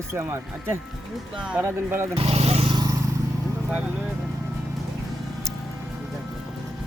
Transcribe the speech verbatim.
আমার আচ্ছা বাড়া দেন বাড়া দেন